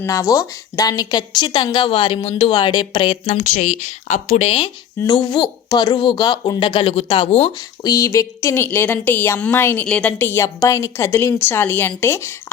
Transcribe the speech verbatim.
ఉన్నావో దాన్ని ఖచ్చితంగా వారి ముందు వాడే ప్రయత్నం చేయి. అప్పుడే నువ్వు పరువుగా ఉండగలుగుతావు. ఈ వ్యక్తిని లేదంటే ఈ అమ్మాయిని లేదంటే ఈ అబ్బాయిని కదిలించాలి అంటే